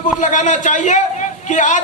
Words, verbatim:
लगाना चाहिए कि आज